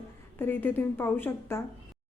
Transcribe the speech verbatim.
तर इथे तुम्ही पाहू शकता